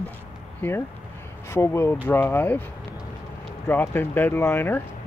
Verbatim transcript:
here. Four-wheel drive. Drop-in bed liner.